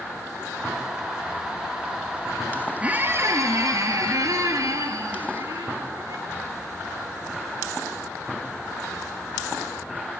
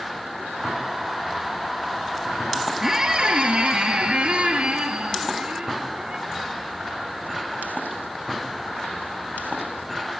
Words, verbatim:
(no speech)